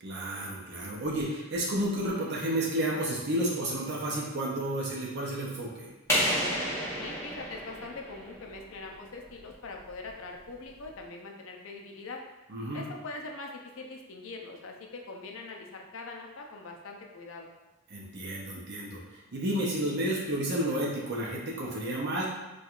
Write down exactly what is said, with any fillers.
Claro, claro. Oye, ¿es común que un reportaje mezcle ambos estilos o se nota fácil cuando es el, cuál es el enfoque? Sí, fíjate, es bastante común que mezclen ambos estilos para poder atraer público y también mantener credibilidad. Ujú. Esto puede ser más difícil distinguirlos, así que conviene analizar cada nota con bastante cuidado. Entiendo, entiendo. Y dime, si los medios priorizan lo ético, ¿la gente confiaría más?